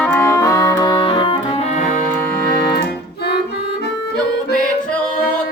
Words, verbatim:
(no speech)